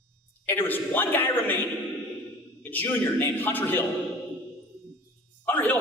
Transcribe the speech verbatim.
And there was one guy remaining, a junior named Hunter Hill. Hunter Hill